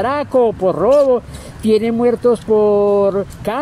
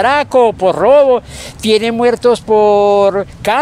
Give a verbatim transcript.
atraco, por robo, tiene muertos por cáncer.